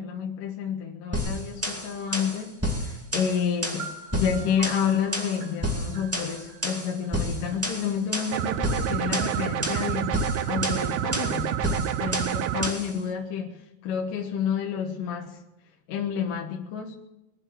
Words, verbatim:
muy presente, no la había escuchado antes, eh, ya que hablas de, de algunos autores pues, latinoamericanos, precisamente uno que Pablo Neruda, que creo que es uno de los más emblemáticos